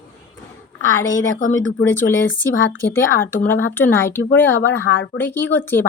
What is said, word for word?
আর এই দেখো আমি দুপুরে চলে এসেছি ভাত খেতে। আর তোমরা ভাবছো নাইটি পরে আবার হার পরে কী করছে,